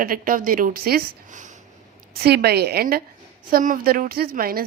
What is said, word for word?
product of the roots is c by a, and sum of the roots is minus